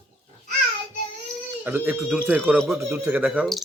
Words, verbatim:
আর একটু দূর থেকে করাবো, একটু দূর থেকে দেখাও।